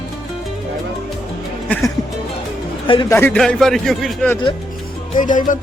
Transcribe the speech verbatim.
driver driver আছে এই driver